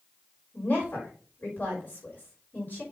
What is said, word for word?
Never, replied the Swiss, in Czech.